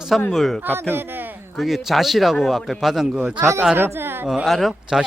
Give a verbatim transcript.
선물 가평 아, 그게 잣이라고 아까 받은 거 잣 아, 네, 알아? 네, 어, 알아? 잣